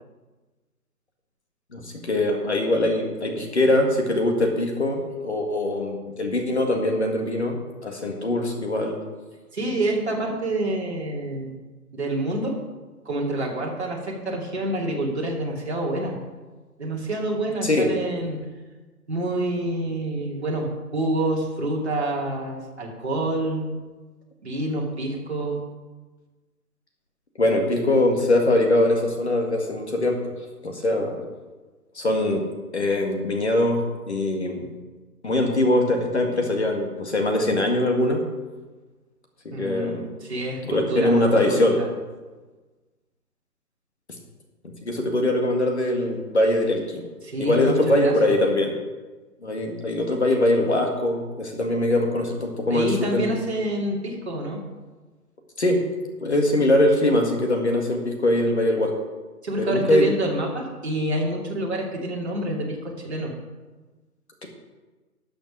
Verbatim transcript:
Así que ahí igual hay, hay pisquera, si es que te gusta el pisco, o, o el vino, también venden vino, hacen tours igual. Sí, esta parte de- del mundo, como entre la cuarta y la sexta región, la agricultura es demasiado buena. Demasiado buena. Sí, Salen muy buenos jugos, frutas, alcohol, vinos, pisco. bueno, el pisco se ha fabricado en esa zona desde hace mucho tiempo. O sea, son eh, viñedos y muy antiguos. Esta- Estas empresas llevan, no sé, más de cien años algunas. Así que Mm, sí, es igual tienen cultura, una tradición. cultura. Así que eso te podría recomendar del Valle del Elqui. Sí, Igual hay otros muchas valles por ahí gracias. también. Hay, hay otros valles, Valle del Huasco. Ese también me queda por conocer un poco más al Ahí sur también del... hacen pisco, ¿no? Sí, es similar el clima, así que también hacen pisco ahí en el Valle del Huasco. Sí, porque Pero ahora nunca estoy he... viendo el mapa y hay muchos lugares que tienen nombres de piscos chilenos.